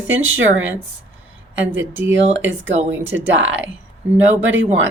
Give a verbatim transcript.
insurance and the deal is going to die. Nobody wants